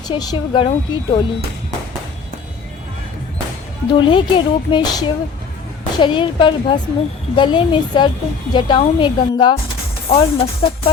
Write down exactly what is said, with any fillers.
शिवगणों की टोली। दूल्हे के रूप में शिव, शरीर पर भस्म, गले में सर्प, जटाओं में गंगा और मस्तक पर